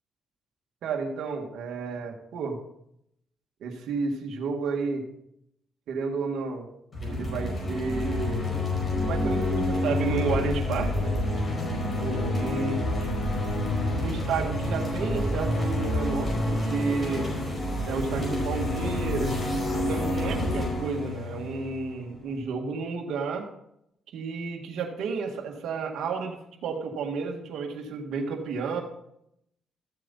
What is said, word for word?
Cara, então, é, pô, esse, esse jogo aí, querendo ou não, ele vai ter. Ele vai ter um custo, sabe, no Allianz Parque, né? E o estádio está sem certo valor, porque é o estádio do Palmeiras, então não é qualquer coisa, né? É um, um jogo num lugar que, que já tem essa, essa aura de futebol, porque o Palmeiras ultimamente vem sendo bem campeão.